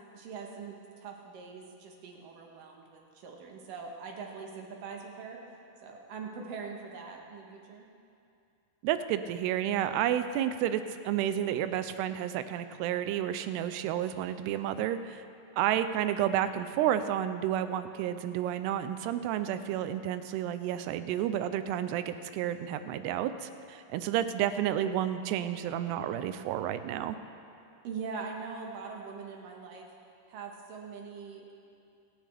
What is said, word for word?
she has some tough days just being overwhelmed with children. So I definitely sympathize with her. So I'm preparing for that in the future. That's good to hear. Yeah, I think that it's amazing that your best friend has that kind of clarity where she knows she always wanted to be a mother. I kind of go back and forth on do I want kids and do I not? And sometimes I feel intensely like, yes, I do, but other times I get scared and have my doubts. And so that's definitely one change that I'm not ready for right now. Yeah, I know a lot of women in my life have so many